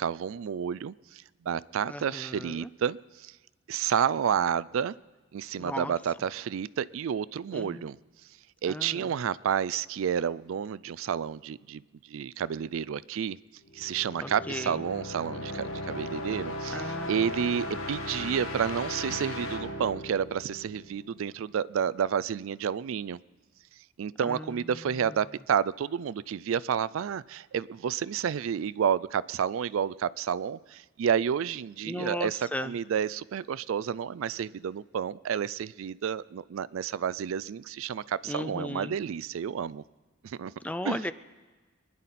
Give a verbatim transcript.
Tava um molho, batata Aham. frita, salada em cima da Nossa. batata frita e outro Hum. molho. Eh, tinha um Hã. rapaz que era o dono de um salão de de de cabeleireiro aqui, que se chama Cabe Ok. Salon, salão de ca de cabeleireiro, Ah. ele pedia pra não ser servido no pão, que era pra ser servido dentro da da da vasilhinha de alumínio. Então a comida foi Ah. readaptada, todo mundo que via falava: "Ah, eh, você me serve igual a do Cabe Salon, igual do Cabe Salon?". E aí hoje em dia essa Nossa. comida é super gostosa, não é mais servida no pão, ela é servida no na nessa vasilhazinha que se chama Cabe Salon, é uma Uhum. delícia, eu amo. Olha